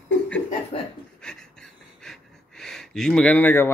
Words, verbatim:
Jadi magkano nagawa?